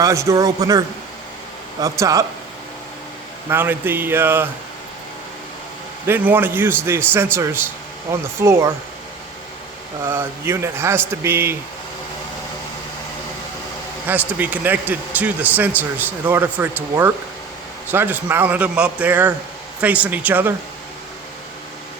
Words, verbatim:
Garage door opener up top. Mounted the, uh, didn't want to use the sensors on the floor. Uh, the unit has to be has to be connected to the sensors in order for it to work. So I just mounted them up there facing each other.